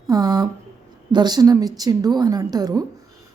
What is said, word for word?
దర్శనం ఇచ్చిండు అని అంటారు.